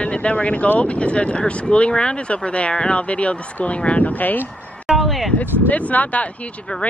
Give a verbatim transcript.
And then we're gonna go because her schooling round is over there, and I'll video the schooling round, okay? All in. It's it's not that huge of a ring.